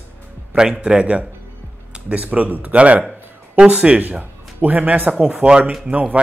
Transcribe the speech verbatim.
para entrega desse produto. Galera, ou seja, o remessa conforme não vai